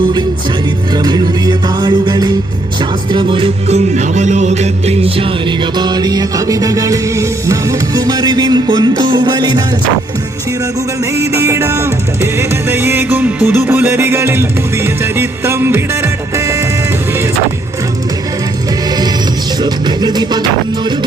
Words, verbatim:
ചരിത്രമെഴുതിയ താളുകളിൽ ശാസ്ത്രമൊരുക്കും നവലോകത്തിൻ ശാരിക പാടിയ കവിതകളെ നമുക്കുമറിവിൻ പൊന്തൂവലിനാൽ ചിറകുകൾ നെയ്തിടാം. ഏകതയേകും പുതുപുലരികളിൽ പുതിയ ചരിത്രം വിടരട്ടെ. വിശ്വപ്രകൃതി പകർന്നൊരു